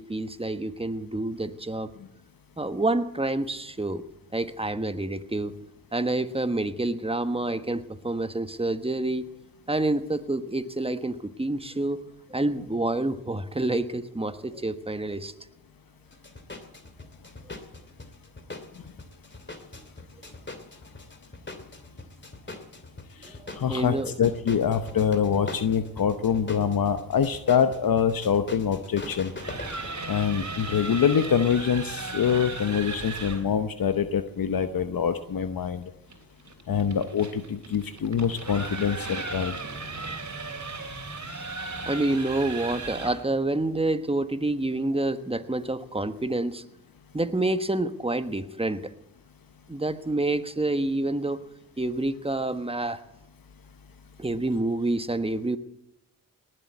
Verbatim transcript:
feels like you can do that job. Uh, one crime show, like I am a detective, and if a medical drama, I can perform as a surgery, and if a cook, it's like a cooking show, I'll boil water like a master chef finalist. And uh, Exactly after watching a courtroom drama, I start uh, shouting objection. And regularly conversations, uh, conversations, my mom stared at me like I lost my mind. And the O T T gives too much confidence sometimes. And you know what? Other when the O T T giving the that much of confidence, that makes it quite different. That makes uh, even though every ca- ma- every movies and every